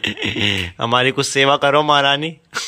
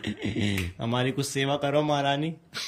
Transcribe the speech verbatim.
हमारी कुछ सेवा करो महारानी।